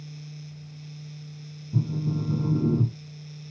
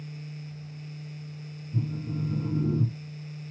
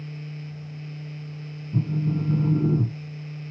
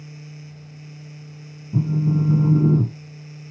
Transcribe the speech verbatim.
(no speech)